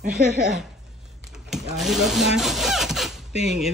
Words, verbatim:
Uh, he left my thing in